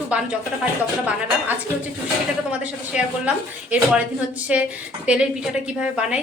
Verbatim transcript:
বান যতটা পারি ততটা বানালাম। আজকে হচ্ছে চুষি পিঠাটা তোমাদের সাথে শেয়ার করলাম। এর পরের দিন হচ্ছে তেলের পিঠাটা কিভাবে বানাই